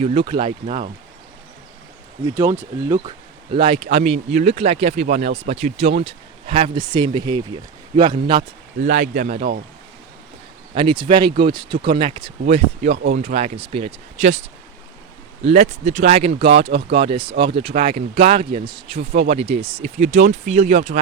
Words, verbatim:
you look like now. You don't look like, I mean, you look like everyone else, but you don't have the same behavior. You are not like them at all. And it's very good to connect with your own dragon spirit. Just let the dragon god or goddess or the dragon guardians for what it is. If you don't feel your dragon